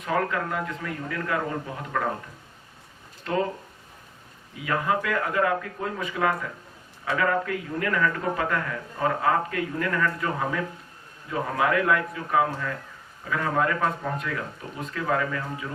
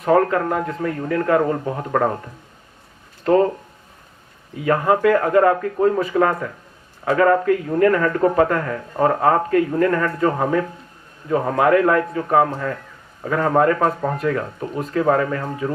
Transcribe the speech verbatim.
Solve करना, जिसमें union का रोल बहुत बड़ा होता है। तो यहाँ पे अगर आपकी कोई मुश्किलात है, अगर आपके यूनियन हेड को पता है और आपके यूनियन हेड जो हमें जो हमारे लायक जो काम है अगर हमारे पास पहुँचेगा तो उसके बारे में हम जरूर